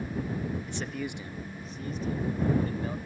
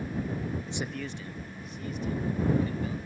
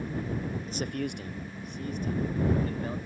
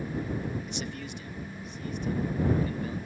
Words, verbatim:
Suffused him, seized him, and melted